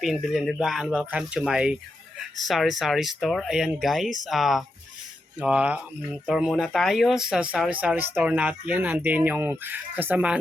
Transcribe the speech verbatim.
Pin Villanueva, and welcome to my sari-sari store. Ayan guys, uh, uh, tour muna tayo sa sari-sari store natin, and then yung kasama